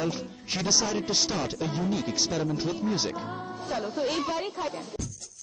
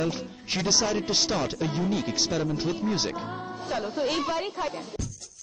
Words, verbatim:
She decided to start a unique experiment with music. चलो तो एक बारी खा